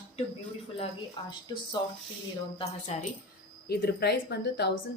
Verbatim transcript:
ಅಷ್ಟು ಬ್ಯೂಟಿಫುಲ್ ಆಗಿ ಅಷ್ಟು ಸಾಫ್ಟ್ ಫೀಲ್ ಇರುವಂತಹ ಸ್ಯಾರಿ. ಇದ್ರ ಪ್ರೈಸ್ ಬಂದು ತೌಸಂಡ್